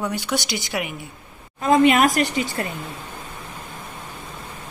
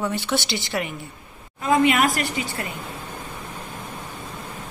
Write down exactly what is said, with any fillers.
हम इसको स्टिच करेंगे। अब हम यहाँ से स्टिच करेंगे।